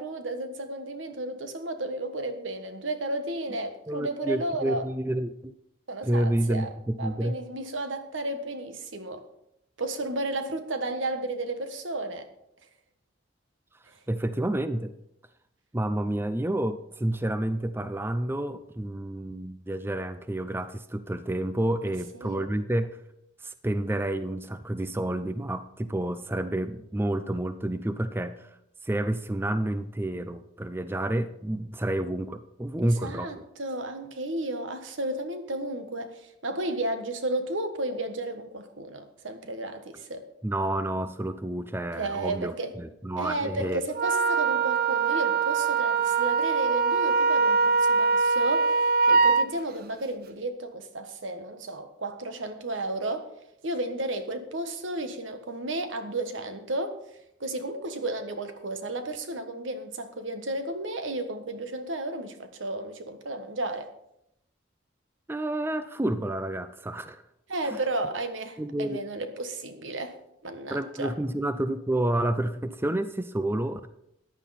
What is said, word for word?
crude, senza condimento, tutto sommato mi va pure bene. Due carotine, crude pure Oddio, ti devo loro, ridere, sono ti devo ridere, ti sazia. devo Va ridere. bene, mi so adattare benissimo. Posso rubare la frutta dagli alberi delle persone. Effettivamente, mamma mia, io sinceramente parlando, mh, viaggerei anche io gratis tutto il tempo e Sì, probabilmente spenderei un sacco di soldi, ma tipo sarebbe molto molto di più perché se avessi un anno intero per viaggiare mh, sarei ovunque, ovunque proprio. esatto, anche io, assolutamente ovunque. Ma poi viaggi solo tu o puoi viaggiare con qualcuno? Sempre gratis. No, no, solo tu, Ok, cioè, ovvio, eh, perché, no, eh, perché se eh, fossi stato con qualcuno, io il posto gratis l'avrei venduto tipo ad un prezzo basso, cioè ipotizziamo che magari un biglietto costasse, non so, quattrocento euro, io venderei quel posto vicino con me a duecento, così comunque ci guadagno qualcosa, alla persona conviene un sacco viaggiare con me e io con quei duecento euro mi ci faccio, mi ci compro da mangiare. è furba la ragazza. Eh, però, ahimè, ahimè, non è possibile, Sarebbe mannaggia. funzionato tutto alla perfezione se solo